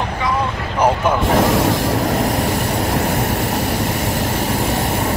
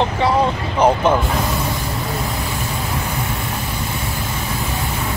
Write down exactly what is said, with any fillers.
好高，好棒！